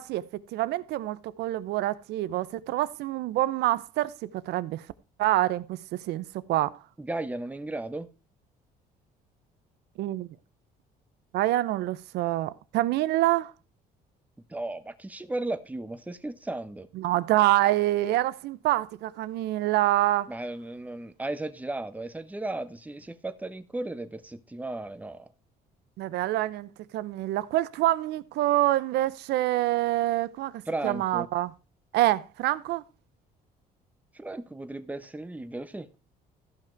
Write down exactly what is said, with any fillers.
sì, effettivamente è molto collaborativo. Se trovassimo un buon master si potrebbe fare in questo senso qua. Gaia non è in grado? E Gaia non lo so. Camilla? No, ma chi ci parla più? Ma stai scherzando? No, dai, era simpatica Camilla. Ma non- non- ha esagerato, ha esagerato, si, si è fatta rincorrere per settimane, no. Vabbè, allora niente Camilla. Quel tuo amico invece, come si Franco, chiamava? Eh, Franco? Franco potrebbe essere libero, sì.